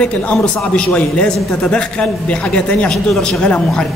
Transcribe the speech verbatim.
الامر صعب شويه، لازم تتدخل بحاجه ثانيه عشان تقدر تشغلها محرك.